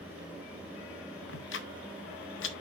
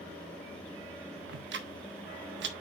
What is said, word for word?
(no speech)